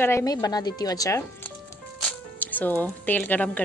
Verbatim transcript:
कढ़ाई में बना देती हूँ अचार। सो तेल गरम कर